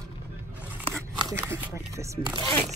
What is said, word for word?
different breakfast mixes.